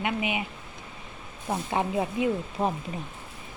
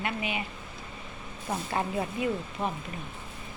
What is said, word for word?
น้ำแน่ต้องการยอดวิวพร้อมพี่น้อง